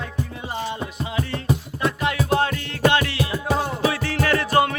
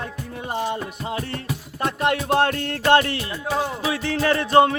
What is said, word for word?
কিনে লাল শাড়ি, টাকাই বাড়ি গাড়ি, দুই দিনের জমি